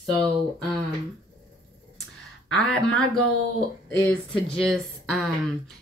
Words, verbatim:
So um I my goal is to just um